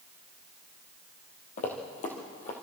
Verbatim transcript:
(no speech)